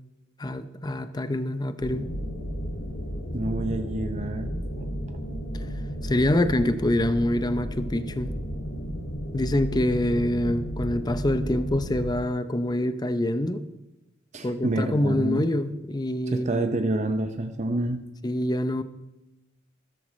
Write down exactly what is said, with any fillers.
a, a Tacna, a Perú. No voy a llegar. Sería bacán que pudiéramos ir a Machu Picchu. Dicen que con el paso del tiempo se va como a ir cayendo, porque está como en un ¿Verdad? hoyo Se está y deteriorando esa zona. sí, ya no,